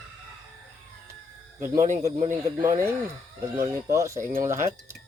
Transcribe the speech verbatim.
Good morning, good morning, good morning. Good morning po sa inyong lahat.